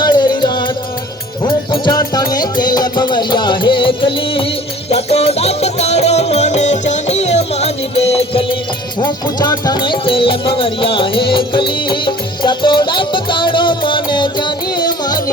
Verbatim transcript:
पूछा तने के बवरिया है कली क्या तो डाक तारो माने जानी मानी देखली वो पूछा तने के बवरिया है कली क्या तो डाक तारो माने जानी